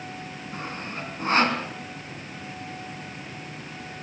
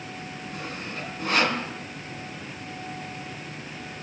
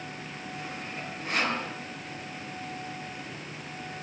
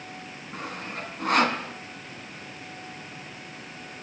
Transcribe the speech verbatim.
(no speech)